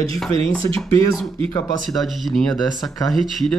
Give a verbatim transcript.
a diferença de peso e capacidade de linha dessa carretilha.